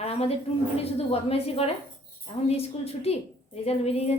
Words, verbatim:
আর আমাদের টুনটুনি শুধু বদমাইশি করে। এখন যে স্কুল ছুটি, রেজাল্ট বেরিয়ে গেছে।